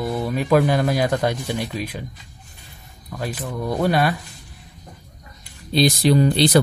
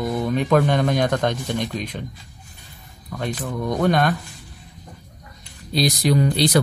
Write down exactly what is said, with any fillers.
So, may form na naman yata tayo dito na equation. Okay, so una is yung a sub